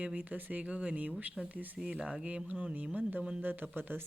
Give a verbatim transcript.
वितसे गगनी उष्णतीसी लागे म्हणून मंद मंद तपतसे